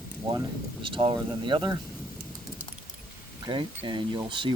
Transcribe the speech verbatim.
One is taller than the other. Okay, and you'll see